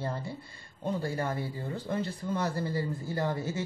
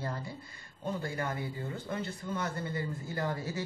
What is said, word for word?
Yani onu da ilave ediyoruz. Önce sıvı malzemelerimizi ilave edelim.